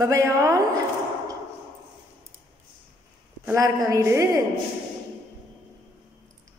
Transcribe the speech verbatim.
Bye-bye all. நல்லா இருக்கா வீடு?